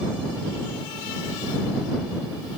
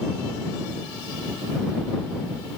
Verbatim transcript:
(no speech)